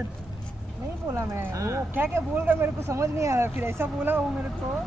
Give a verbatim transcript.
नहीं बोला मैं, वो क्या क्या बोल रहा है मेरे को समझ नहीं आ रहा, फिर ऐसा बोला वो मेरे को।